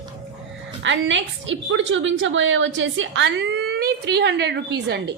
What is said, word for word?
And next ఇప్పుడు చూపించబోయే వచ్చేసి అన్ని త్రీ హండ్రెడ్ రూపీస్ అండి.